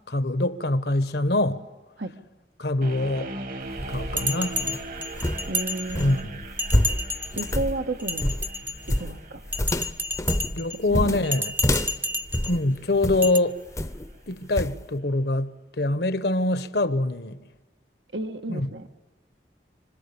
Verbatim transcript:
株、どっかの会社のはい。株を買うかな。えー、旅行はどこに行きますか？旅行はね、うん、ちょうど行きたいところがあって、アメリカのシカゴに、えー、いいですね。